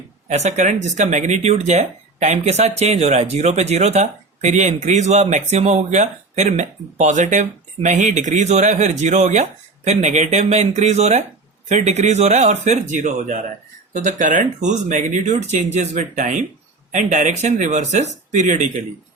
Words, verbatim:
ऐसा करंट जिसका मैग्नीट्यूड जो है टाइम के साथ चेंज हो रहा है, जीरो पे जीरो था, फिर ये इंक्रीज हुआ, मैक्सिमम हो गया, फिर पॉजिटिव में ही डिक्रीज हो रहा है, फिर जीरो हो गया, फिर नेगेटिव में इंक्रीज हो रहा है, फिर डिक्रीज हो रहा है और फिर जीरो हो जा रहा है. तो the current whose magnitude changes with time and direction reverses periodically.